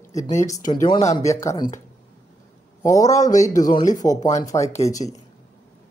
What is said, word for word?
it needs twenty-one ampere current. Overall weight is only four point five kilograms.